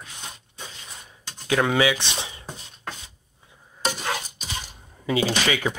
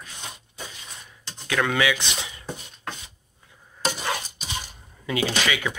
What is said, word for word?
Get them mixed. Then you can shake your